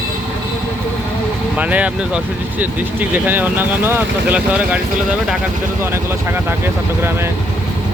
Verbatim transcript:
মানে আপনি যশোর ডিস্ট্রিক্ট যেখানে হন না কেন আপনার জেলা শহরে গাড়ি চলে যাবে। ঢাকার ভিতরে তো অনেকগুলো শাখা থাকে, চট্টগ্রামে